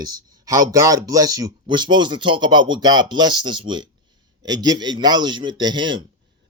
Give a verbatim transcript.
how God bless you. We're supposed to talk about what God blessed us with and give acknowledgement to him.